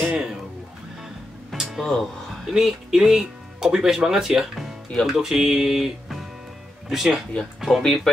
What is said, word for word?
Wow. Ini ini copy paste banget sih ya. Iya. Untuk si jusnya. Iya. Copy paste.